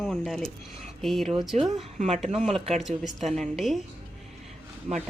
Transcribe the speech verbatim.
ఉండాలి. ఈరోజు మటను ములక్కాడ చూపిస్తానండి. మటన్